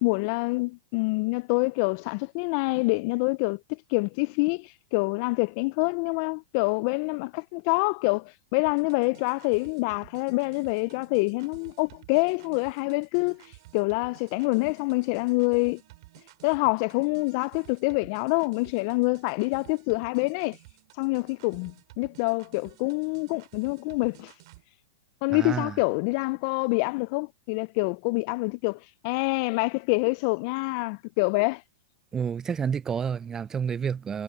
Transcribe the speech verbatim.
muốn là um, nhà tôi kiểu sản xuất như này để nhà tôi kiểu tiết kiệm chi phí, kiểu làm việc nhanh hơn, nhưng mà kiểu bên mà khách không cho, kiểu bên làm như vậy cho thì đạt, hay là bên làm như vậy cho thì thấy nó ok, xong rồi hai bên cứ kiểu là sẽ tránh luận hết, xong mình sẽ là người, tức là họ sẽ không giao tiếp trực tiếp với nhau đâu, mình sẽ là người phải đi giao tiếp giữa hai bên này, xong nhiều khi cũng nhức đầu, kiểu cũng cũng nhưng mà cũng mệt. Còn đi thì sao, À, kiểu đi làm có bị áp lực không, thì là kiểu cô bị áp lực, kiểu ê mày thiết kế hơi sộp nha, kiểu vậy ấy. ừ, chắc chắn thì có rồi. Làm trong cái việc ờ,